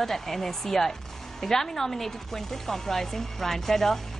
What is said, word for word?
and N S C I. The Grammy-nominated quintet comprising Ryan Tedder,